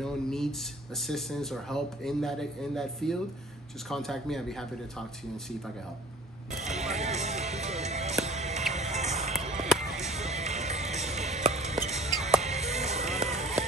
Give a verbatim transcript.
needs assistance or help in that in that field, just contact me. I'd be happy to talk to you and see if I can help.